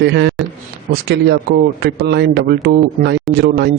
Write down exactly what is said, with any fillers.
सकते हैं। उसके लिए आपको triple nine double two nine zero nine